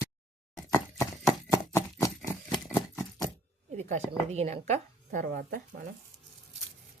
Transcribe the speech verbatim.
ఇది కాస్త మెదిగినాక తర్వాత మనం